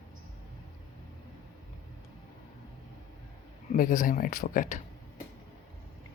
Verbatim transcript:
because I might forget.